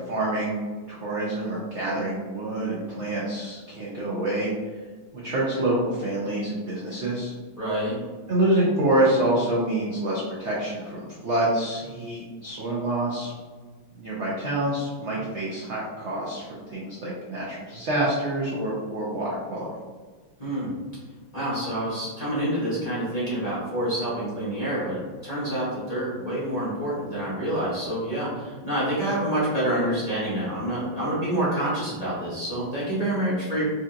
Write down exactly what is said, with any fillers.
Farming, tourism, or gathering wood and plants can't go away, which hurts local families and businesses. And losing forests also means less protection from floods, heat, and soil loss. Nearby towns might face higher costs for things like natural disasters or poor water quality. Wow, so I was coming into this kind of thinking about forests helping clean the air, but it turns out that they're way more important than I realized. So yeah, no, I think I have a much better understanding now. I'm gonna I'm gonna be more conscious about this. So thank you very much for your